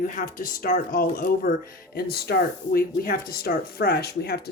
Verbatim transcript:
You have to start all over and start, we, we have to start fresh. We have to